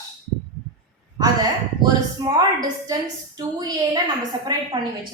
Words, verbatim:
அதை ஒரு small distance two ஏல நம்ம செப்பரேட் பண்ணி வச்சு